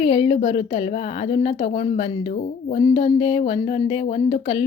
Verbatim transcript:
ಎಳ್ಳು ಬರುತ್ತಲ್ವ ಅದನ್ನು ತೊಗೊಂಡು ಬಂದು ಒಂದೊಂದೇ ಒಂದೊಂದೇ ಒಂದು ಕಲ್ಲು